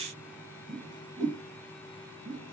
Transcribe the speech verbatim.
(no speech)